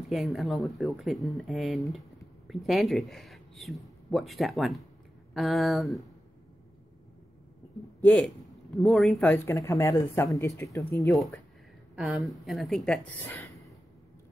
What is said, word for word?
again, along with Bill Clinton and Prince Andrew. You should watch that one. Um, yeah, more info is going to come out of the Southern District of New York. Um, and I think that's